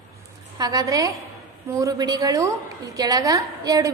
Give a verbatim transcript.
ಹಾಗಾದರೆ ಮೂರು ಬಿಡಿಗಳು, ಇಲ್ಲಿ ಕೆಳಗ ಎರಡು